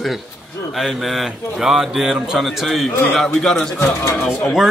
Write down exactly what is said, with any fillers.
Hey man, God did. I'm trying to tell you, we got we got a, a, a, a word.